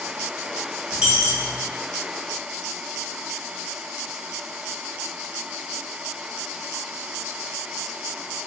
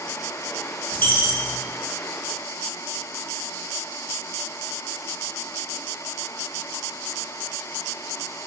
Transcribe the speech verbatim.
(no speech)